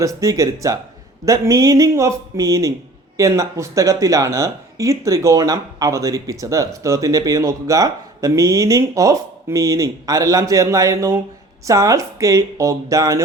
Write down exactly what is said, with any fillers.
പ്രസിദ്ധീകരിച്ച the meaning of meaning എന്ന പുസ്തകത്തിലാണ് ഈ ത്രികോണം അവതരിപ്പിച്ചത്. പുസ്തകത്തിന്റെ പേര് നോക്കുക, ദ മീനിങ് ഓഫ് മീനിങ്. ആരെല്ലാം ചേർന്നായിരുന്നു? Charles K ഒഗ്ഡാനോ,